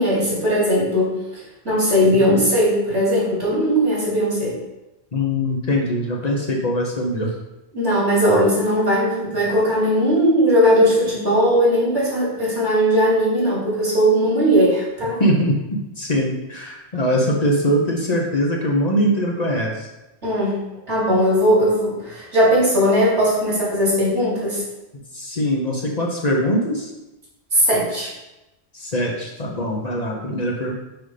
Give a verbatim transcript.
conhece, por exemplo, não sei, Beyoncé, por exemplo, todo mundo conhece a Beyoncé. Hum, entendi, já pensei qual vai ser o meu. Não, mas olha, você não vai, vai colocar nenhum jogador de futebol e nenhum perso- personagem de anime, não, porque eu sou uma mulher, tá? Sim. Não, essa pessoa eu tenho certeza que o mundo inteiro conhece. Hum, tá bom, eu vou, eu vou. Já pensou, né? Posso começar a fazer as perguntas? Sim, não sei quantas perguntas. Sete. Sete, tá bom, vai lá, primeira pergunta.